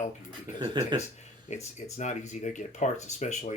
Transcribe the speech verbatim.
help you because it takes, it's it's not easy to get parts, especially